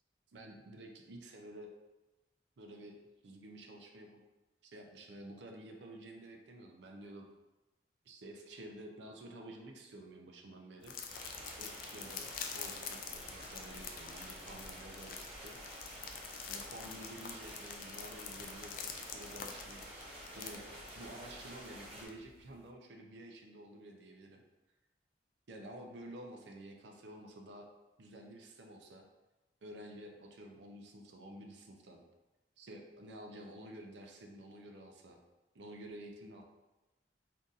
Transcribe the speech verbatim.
Ben direkt ilk senede böyle bir düzgün bir çalışmayı şey yapmışım. Yani bu kadar iyi yapabileceğimi de beklemiyordum. Ben diyordum işte Eskişehir'de daha sonra havacılık istiyorum benim başından beri. Eskişehir'de havacılık şartlarını biliyorsun. Bir puanlar da düştü. Ama puan gelince de dünyanın gidebilirsin. Böyle araştırma. Yine bir araştırma demek. Gelecek planlama şöyle bir ay içinde oldu bile diyebilirim. Yani ama böyle olmasaydı, Y K S olmasa daha düzenli bir sistem olsa öğrenci atıyorum onuncu sınıftan, on birinci sınıftan işte ne alacağını ona göre derslerini ona göre alsa, ona göre eğitimini al.